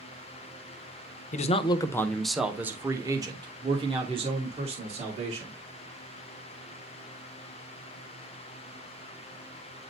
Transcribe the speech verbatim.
He does not look upon himself as a free agent, working out his own personal salvation.